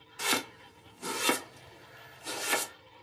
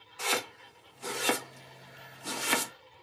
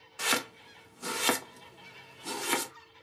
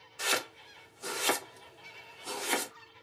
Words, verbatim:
(no speech)